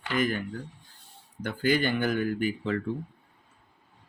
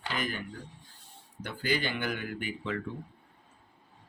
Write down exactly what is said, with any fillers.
phase angle, the phase angle will be equal to